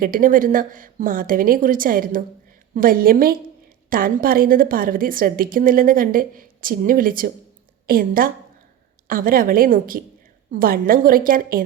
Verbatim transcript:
കെട്ടിന് വരുന്ന മാധവനെ കുറിച്ചായിരുന്നു. വല്യമ്മേ, താൻ പറയുന്നത് പാർവതി ശ്രദ്ധിക്കുന്നില്ലെന്ന് കണ്ട് ചിന്നു വിളിച്ചു. എന്താ? അവരവളെ നോക്കി. വണ്ണം കുറയ്ക്കാൻ